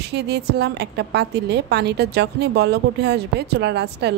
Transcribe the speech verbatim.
বসিয়ে দিয়েছিলাম একটা পাতিলে। পানিটা যখনই বলক উঠে আসবে চুলার আঁচটা